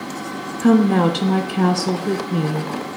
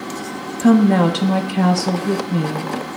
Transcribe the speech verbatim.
Come now to my castle with me,